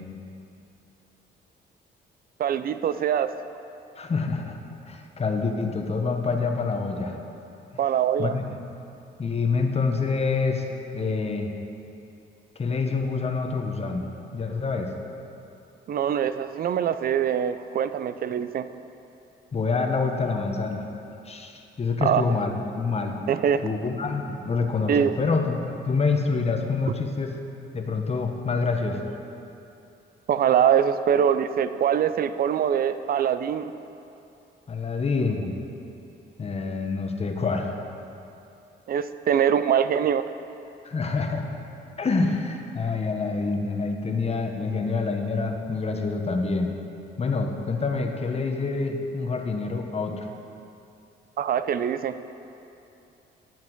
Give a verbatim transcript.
Caldito seas, Caldito, todos van para allá, para la olla. para la olla. Bueno, y dime entonces, eh, ¿qué le dice un gusano a otro gusano? ¿Ya sabes? No, no, esa sí no me la sé. De... Cuéntame qué le dice. Voy a dar la vuelta a la manzana. Yo sé que estuvo Ah, mal, estuvo mal, estuvo mal, lo reconozco, sí, pero tú, tú me instruirás con unos chistes de pronto más graciosos. ojalá eso espero. Dice, ¿cuál es el colmo de Aladín? Aladín, eh, no sé cuál. Es tener un mal genio. Ay, Aladín, Aladín tenía, el genio de Aladín era muy gracioso también. Bueno, cuéntame, ¿qué le dice un jardinero a otro? Ajá, ¿qué le dice?